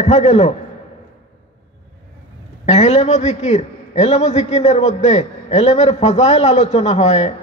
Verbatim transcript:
দেখা গেল ইলম ও জিকির, ইলম ও জিকিরের মধ্যে ইলমের ফাজাইল আলোচনা হয়,